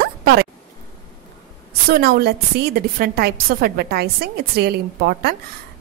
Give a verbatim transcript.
പറയും. So now let's see the different types of advertising. It's really important.